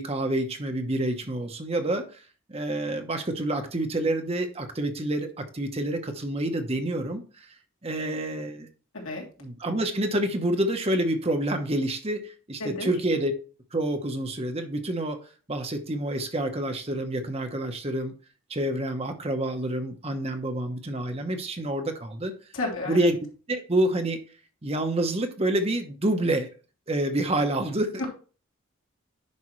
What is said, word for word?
kahve içme, bir bira içme olsun ya da, eee, başka türlü aktivitelerde aktiviteleri aktivitelere katılmayı da deniyorum. Eee, Evet. ama şimdi tabii ki burada da şöyle bir problem gelişti. İşte, Nedir? Türkiye'de çok uzun süredir bütün o bahsettiğim o eski arkadaşlarım, yakın arkadaşlarım, çevrem, akrabalarım, annem, babam, bütün ailem hepsi şimdi orada kaldı. Tabii, Buraya evet. gitti. Bu, hani, yalnızlık böyle bir duble, eee, bir hâl aldı. Çok